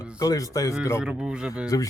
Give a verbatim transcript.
koleś wstaje z grobu, z grobu żeby... żeby